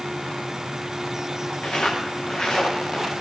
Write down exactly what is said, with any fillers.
(no speech)